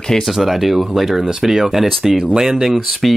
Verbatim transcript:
cases that I do later in this video, and it's the landing speed